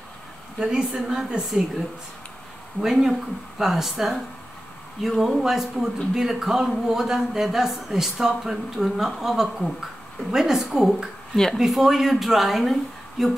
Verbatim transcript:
There is another secret. When you cook pasta, you always put a bit of cold water that does stop it to not overcook. When it's cooked, yeah. before you drain, you